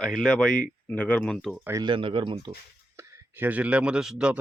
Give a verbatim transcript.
अहिल्याबाई नगर म्हणतो, अहिल्यानगर म्हणतो, ह्या जिल्ह्यामध्ये सुद्धा आता